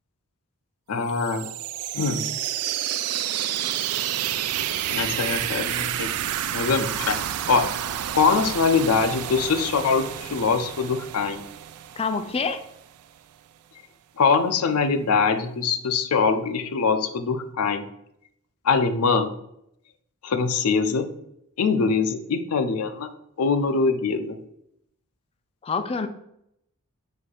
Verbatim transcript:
Ah, hmm, essa, essa, essa, mais ou menos, tá? Ó, qual a nacionalidade do sociólogo e filósofo Durkheim? Calma, o quê? Qual a nacionalidade do sociólogo e filósofo Durkheim? Alemã, francesa, inglesa, italiana ou norueguesa? Qual que é?